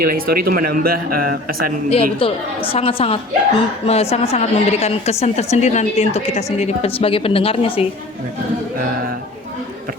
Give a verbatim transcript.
nilai histori itu menambah uh, kesan. Iya di... betul, sangat-sangat sangat-sangat memberikan kesan tersendiri nanti untuk kita sendiri sebagai pendengarnya sih. Uh,